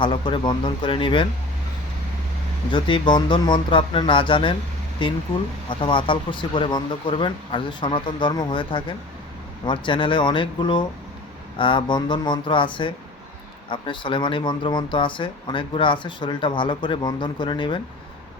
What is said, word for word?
ভালো করে বন্ধন করে নেবেন। যদি বন্ধন মন্ত্র আপনি না জানেন তিন কুল অথবা আতাল কুরসি করে বন্ধ করবেন। আর যদি সনাতন ধর্ম হয়ে থাকেন আমার চ্যানেলে অনেকগুলো বন্ধন মন্ত্র আছে, আপনার সুলেমানি মন্ত্র মন্ত্র আছে, অনেকগুলো আছে। শরীরটা ভালো করে বন্ধন করে নেবেন।